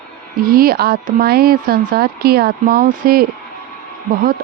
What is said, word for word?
ये आत्माएं संसार की आत्माओं से बहुत